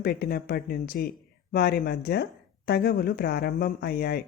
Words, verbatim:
పెట్టినప్పటి నుంచి వారి మధ్య తగవులు ప్రారంభం అయ్యాయి.